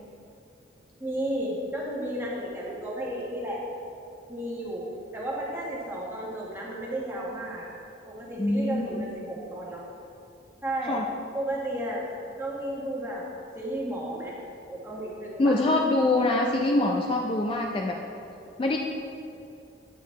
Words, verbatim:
มีก็คือมีนางเอกกับตัวพระเอกนี่แหละมีอยู่แต่ว่ามันแค่สิบสองตอนจบนะมันไม่ได้ยาวมากปกติซีรีส์เกาหลีมันสิบหกตอนเนาะใช่ปกติอะน้องมีดูแบบซีรีส์หมอไหมเกาหลีหนูชอบดูนะซีรีส์หมอหนูชอบดูมากแต่แบบไม่ได้